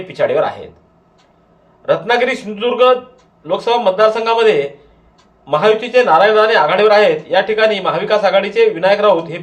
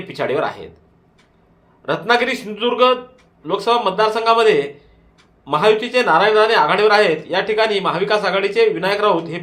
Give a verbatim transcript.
पिछाडीवर आहेत. रत्नागिरी सिंधुदुर्ग लोकसभा मतदारसंघामध्ये महायुतीचे नारायण राणे आघाडीवर आहेत. या ठिकाणी महाविकास आघाडीचे विनायक राऊत हे